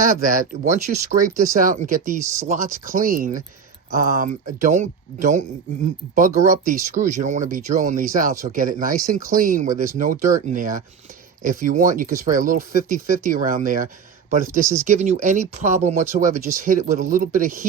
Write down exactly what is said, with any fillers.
have that, once you scrape this out and get these slots clean, um, don't, don't bugger up these screws. You don't want to be drilling these out. So get it nice and clean where there's no dirt in there. If you want, you can spray a little fifty fifty around there. But if this is giving you any problem whatsoever, just hit it with a little bit of heat.